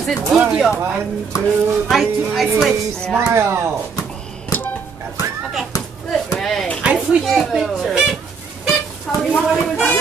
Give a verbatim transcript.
It's video. One, two, three, I, I switch. Smile. Okay, good. Right. I switch the picture. How do you want to